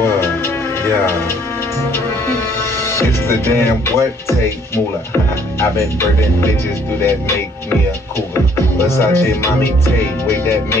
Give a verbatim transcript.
Yeah. It's the damn what take moolah. I've been birthing bitches, do that make me a cooler. Versace mommy take, wait that make